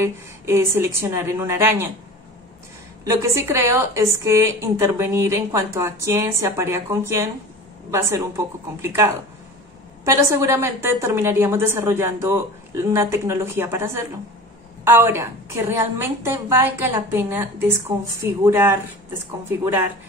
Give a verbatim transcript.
eh, seleccionar en una araña. Lo que sí creo es que intervenir en cuanto a quién se aparea con quién va a ser un poco complicado, pero seguramente terminaríamos desarrollando una tecnología para hacerlo. Ahora, que realmente valga la pena desconfigurar, desconfigurar